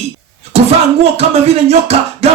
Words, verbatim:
kuvaa nguo kama vile nyoka.